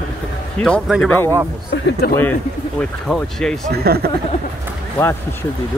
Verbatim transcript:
Don't think about waffles. with with Coach J C. What he should be doing.